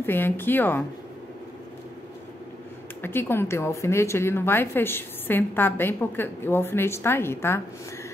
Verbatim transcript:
Tem aqui, ó. Aqui, como tem o alfinete, ele não vai sentar bem, porque o alfinete tá aí, tá?